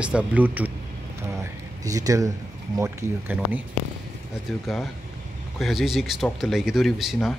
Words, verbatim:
esta Bluetooth uh, digital mode ki kanoni aduga koi haji jig stock ta lagi dori bisina